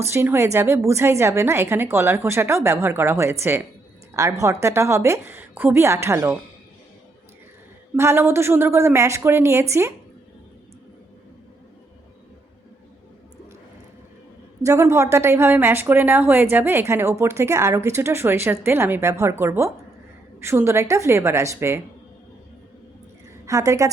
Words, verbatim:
মসৃণ হয়ে যাবে, বোঝাই যাবে না এখানে কলার খোসাটাও ব্যবহার করা হয়েছে। আর ভর্তাটা হবে খুবই আঠালো। ভালো মতো সুন্দর করে ম্যাশ করে নিয়েছি। যখন ভর্তাটা এইভাবে ম্যাশ করে নেওয়া হয়ে যাবে, এখানে ওপর থেকে আরও কিছুটা সরিষার তেল আমি ব্যবহার করব, সুন্দর একটা ফ্লেভার আসবে। হাতের কাছে